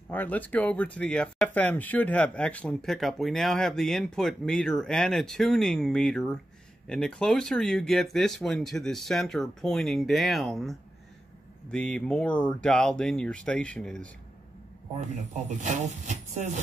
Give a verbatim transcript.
All right, let's go over to the F M. F M should have excellent pickup. We now have the input meter and a tuning meter. And the closer you get this one to the center pointing down, the more dialed in your station is. Department of Public Health says